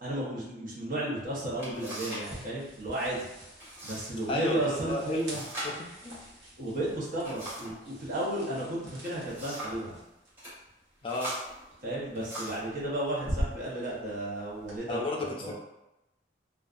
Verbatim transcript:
انا مش مش من النوع اللي بيتاثر قوي بالاغاني يعني فاهم اللي هو عادي بس لو ايوه اصلا فيلم وبقيت مستغرب وفي الاول انا كنت فاكرها كانت بس عليها اه فاهم بس بعد كده بقى واحد صاحبي قال لي لا ده وليد انا برضه كنت فاهم